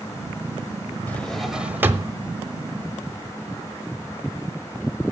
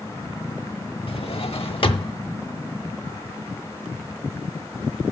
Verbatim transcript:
(no speech)